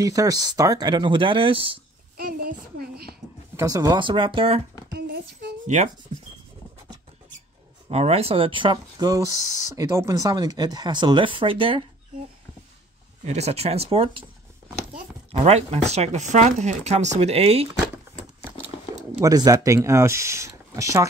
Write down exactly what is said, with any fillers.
Peter Stark, I don't know who that is. And this one. It comes with Velociraptor. And this one. Yep. Alright, so the trap goes, it opens up and it has a lift right there. Yep. It is a transport. Yep. Alright, let's check the front. It comes with a, what is that thing? Uh, sh a shock